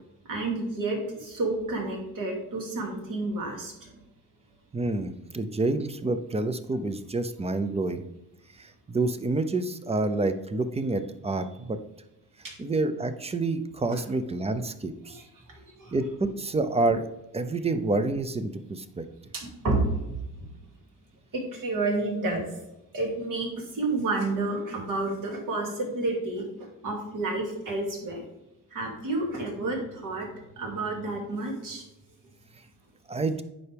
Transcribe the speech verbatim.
and yet so connected to something vast. Hmm, the James Webb Telescope is just mind blowing. Those images are like looking at art, but they're actually cosmic landscapes. It puts our everyday worries into perspective. It really does. It makes you wonder about the possibility of life elsewhere. Have you ever thought about that much? I